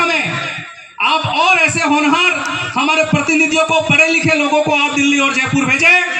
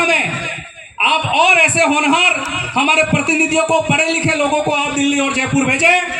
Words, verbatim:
आप और ऐसे होनहार हमारे प्रतिनिधियों को, पढ़े लिखे लोगों को आप दिल्ली और जयपुर भेजें।